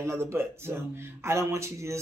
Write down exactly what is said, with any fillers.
another butt. So mm. I don't want you to just